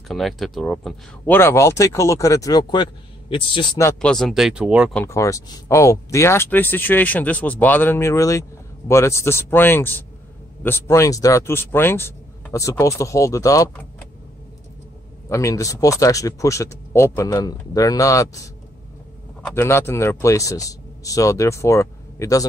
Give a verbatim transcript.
connected or open. Whatever, I'll take a look at it real quick. It's just not pleasant day to work on cars. Oh, the ashtray situation, this was bothering me really, but it's the springs. The springs, there are two springs that's supposed to hold it up. I mean, they're supposed to actually push it open, and they're not, they're not in their places. So therefore, it doesn't